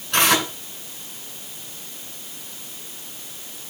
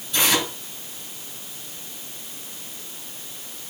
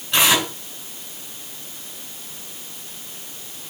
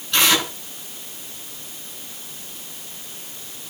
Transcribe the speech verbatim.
(no speech)